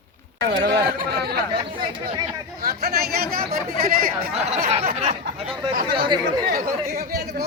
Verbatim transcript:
बरोबर